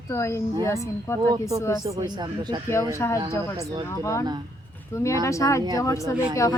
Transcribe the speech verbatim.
তো এনজিও আছেন, কত কিছু আছে, কেউ সাহায্য করছে না। তুমি একটা সাহায্য করছো দেখে